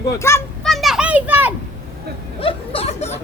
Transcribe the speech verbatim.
Come from the haven!